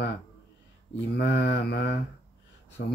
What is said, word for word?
imama